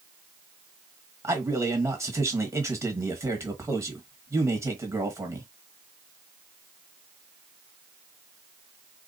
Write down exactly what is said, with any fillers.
I really am not sufficiently interested in the affair to oppose you. You may take the girl for me.